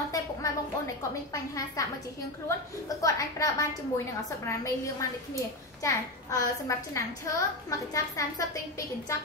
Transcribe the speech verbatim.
แต่ปุกมาบางคนในเกาะมีปัญหาสามมาจีเฮียงคล้วนก็กอดอันปลาบ้านจมูกหนังเอาสับร้านไม่เลี้ยงมาในที่นี่จ้ะสำหรับจะหนังเชื้อมากระจับสามสับตีนปีกันจับ